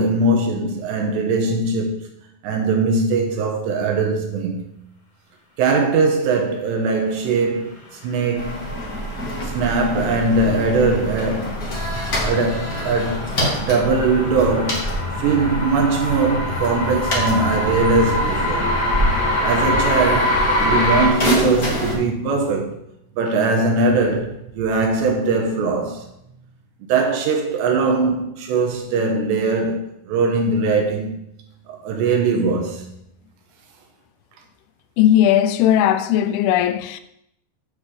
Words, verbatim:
emotions and relationships and the mistakes of the adults make. Characters that uh, like Shape, Snake, Snap, and uh, Adder, uh, Adder, uh, Double Dog feel much more complex than I realized before. As a child, you want heroes to be perfect, but as an adult, you accept their flaws. That shift alone shows their layered rolling writing uh, really was. Yes, you are absolutely right.